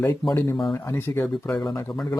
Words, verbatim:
like ಮಾಡಿ, ನಿಮ್ಮ ಅನಿಸಿಕೆ ಅಭಿಪ್ರಾಯಗಳನ್ನ ಕಮೆಂಟ್ಗಳ